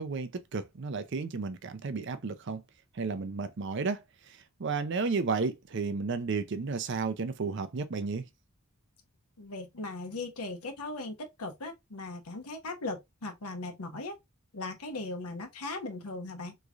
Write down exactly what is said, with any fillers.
thói quen tích cực nó lại khiến cho mình cảm thấy bị áp lực không? Hay là mình mệt mỏi đó? Và nếu như vậy thì mình nên điều chỉnh ra sao cho nó phù hợp nhất bạn nhỉ? Việc mà duy trì cái thói quen tích cực á, mà cảm thấy áp lực hoặc là mệt mỏi á, là cái điều mà nó khá bình thường hả bạn?